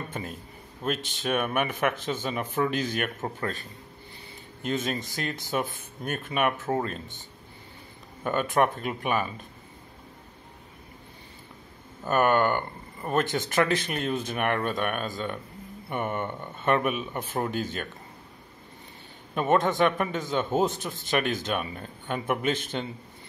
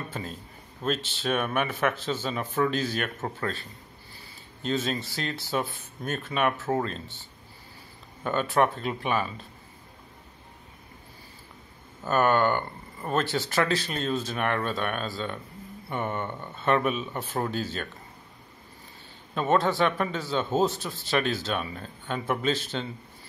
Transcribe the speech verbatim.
company which uh, manufactures an aphrodisiac preparation using seeds of Mucuna pruriens, a tropical plant uh, which is traditionally used in Ayurveda as a uh, herbal aphrodisiac. Now, what has happened is a host of studies done and published in